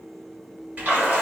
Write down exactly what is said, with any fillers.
(no speech)